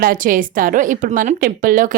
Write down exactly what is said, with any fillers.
చేస్తారు. ఇప్పుడు మనం టెంపుల్లోకి